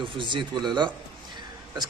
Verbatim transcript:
في الزيت ولا لا.